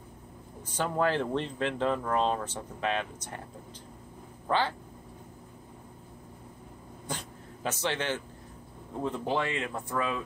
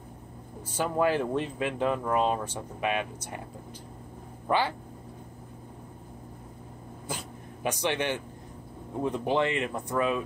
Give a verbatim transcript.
some way that we've been done wrong or something bad that's happened. Right? I say that with a blade at my throat.